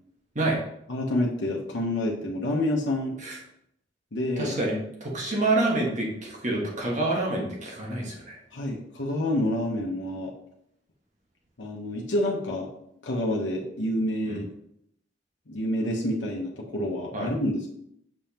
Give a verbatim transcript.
ない。改めて考えても、ラーメン屋さんで、確かに、徳島ラーメンって聞くけど、香川ラーメンって聞かないですよね。はい、香川のラーメンは、あの、一応なんか、香川で有名、うん。有名ですみたいなところはあはい。るんです。